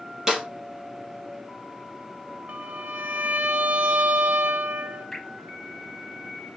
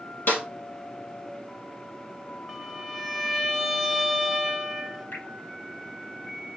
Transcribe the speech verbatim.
(no speech)